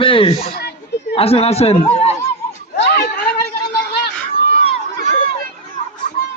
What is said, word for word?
আসেন আসেন